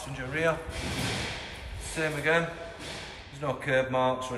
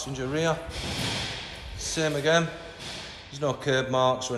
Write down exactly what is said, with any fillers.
Passenger rear, same again. There's no curb marks or